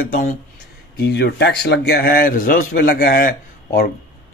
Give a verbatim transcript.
सकता हूँ कि जो टैक्स लग गया है, रिजर्व्स पे लगा है और